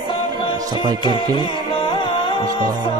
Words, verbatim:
सफाई करके उसको